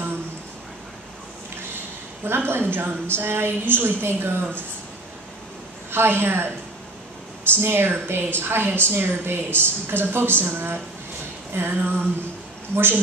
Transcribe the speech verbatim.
Um, when I'm playing the drums, I usually think of hi-hat, snare, bass, hi-hat, snare, bass, because I'm focusing on that, and um, worshiping